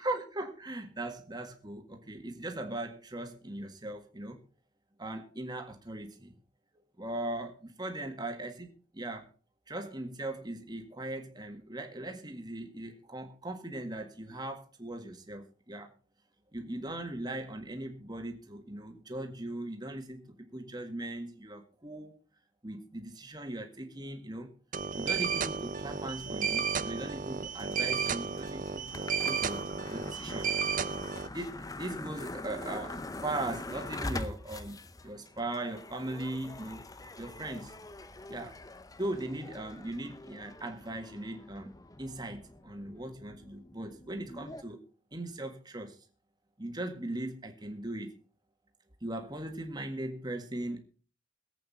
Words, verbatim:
that's that's cool. Okay, it's just about trust in yourself, you know, and inner authority. Well, before then, I I see, yeah, trust in self is a quiet, um let, let's say is a, is a con- confidence that you have towards yourself. Yeah, you you don't rely on anybody to, you know, judge you. You don't listen to people's judgments. You are cool with the decision you are taking. You know, you don't need people to clap hands for you. You know, you don't need people to advise you. You don't need to take your, your decision. This, this goes uh, uh, far as not even your um your spa, your family, you know, your friends. Yeah, though they need um you need uh, advice, you need um insight on what you want to do. But when it comes to in self trust, you just believe I can do it. You are a positive minded person.